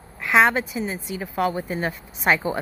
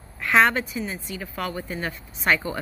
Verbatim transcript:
have a tendency to fall within the cycle of